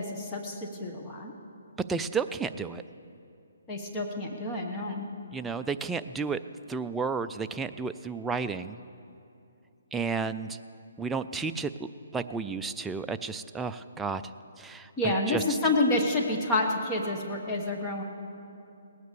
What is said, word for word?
as a substitute a lot. But they still can't do it. They still can't do it, no. You know, they can't do it through words. They can't do it through writing. And we don't teach it like we used to. It just, oh, God. Yeah, I this just, is something that should be taught to kids as, we're, as they're growing